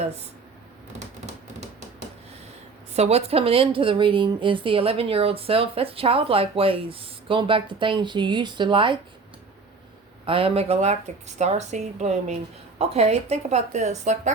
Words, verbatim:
So what's coming into the reading is the eleven-year-old self. That's childlike ways. Going back to things you used to like. I am a galactic starseed blooming. Okay, think about this. Like back